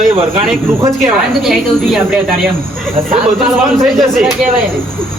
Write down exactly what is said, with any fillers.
એ વરગાણ એક દુઃખ જ કહેવાય આપણે તારે એમ બધું થઈ જશે.